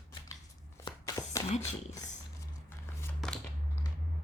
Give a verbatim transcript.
Snatchies.